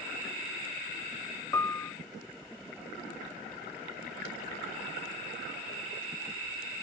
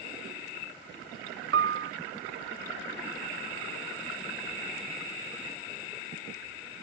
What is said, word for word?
(no speech)